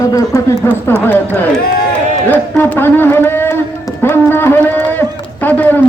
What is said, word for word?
ক্ষতিগ্রস্ত হয়েছে। একটু পানি হলে, বন্যা হলে তাদের